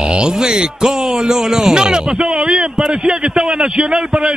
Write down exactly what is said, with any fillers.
de Colo Colo. No la pasaba bien, parecía que estaba Nacional para el